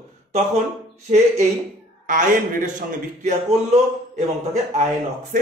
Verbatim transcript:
তখন সে এই আয়ন রেডের সঙ্গে বিক্রিয়া করলো এবং তাকে আয়ন অক্সাইড